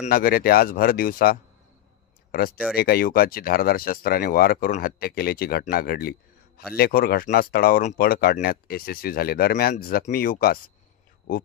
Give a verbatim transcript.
नगर येथे आज भर दिवसा रस्त्यावर एका युवकाची धारदार शस्त्राने वार करून हत्या केल्याची घटना घडली। हल्लेखोर घटनास्थळावरून पळ काढण्यात यशस्वी झाले। दरम्यान जखमी युवकास